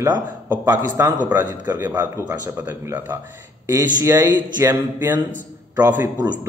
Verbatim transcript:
मिला और पाकिस्तान को पराजित करके भारत को कांस्य पदक मिला था। एशियाई चैंपियंस ट्रॉफी पुरुष